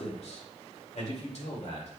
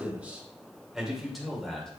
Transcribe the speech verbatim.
And if you tell that,